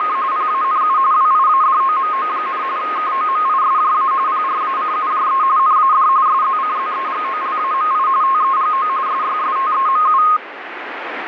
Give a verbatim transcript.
(no speech)